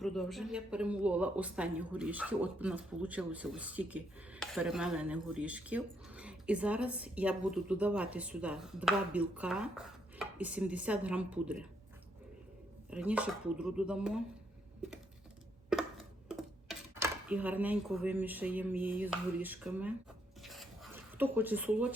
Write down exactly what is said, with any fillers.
Продовження. Перемолола останні горішки. От у нас вийшло ось стільки перемелених горішків. І зараз я буду додавати сюди два білка і сімдесят грам пудри. Раніше пудру додамо. І гарненько вимішаємо її з горішками. Хто хоче солодше,